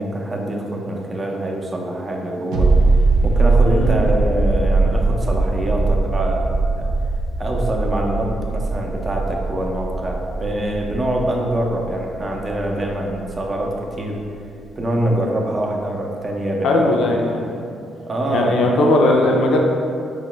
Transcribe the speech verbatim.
ممكن حد يدخل من خلالها يوصل لحاجة جوه. ممكن اخد انت يعني اخد صلاحياتك، اوصل لمعلومات مثلا بتاعتك جوه الموقع. ب- بنقعد بقى نجرب، يعني احنا عندنا دايما ثغرات كتير بنقعد نجربها واحدة ورا التانية. حلو بن... والله يعني. اه يعني يعتبر المجال